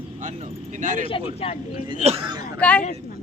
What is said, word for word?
काय